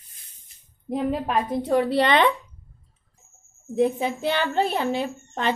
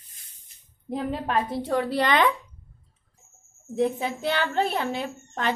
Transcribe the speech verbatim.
ये हमने पाँच इंच छोड़ दिया है, देख सकते हैं आप लोग। ये हमने पाँच